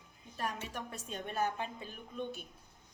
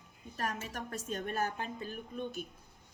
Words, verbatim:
พี่ตาไม่ต้องไปเสียเวลาปั้นเป็นลูกๆอีก